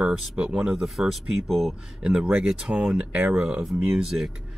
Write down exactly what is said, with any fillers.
first, but one of the first people in the reggaeton era of music